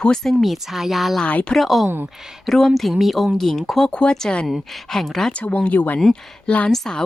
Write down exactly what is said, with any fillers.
ผู้ซึ่งมีชายาหลายพระองค์รวมถึงมีองค์หญิงคั่วคั่วเจินแห่งราชวงศ์หยวนหลานสาว